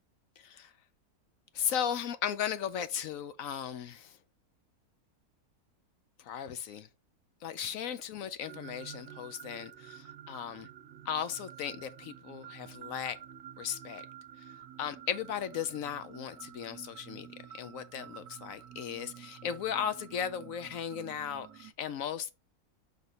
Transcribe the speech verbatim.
So I'm, I'm gonna go back to um privacy. Like sharing too much information, posting. Um, I also think that people have lacked respect. Um, everybody does not want to be on social media. And what that looks like is if we're all together, we're hanging out, and most